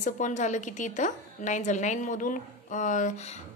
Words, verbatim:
चं पण झालं किती इथं नाईन झालं. नाईन मधून